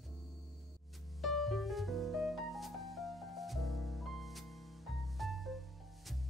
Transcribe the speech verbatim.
(no speech)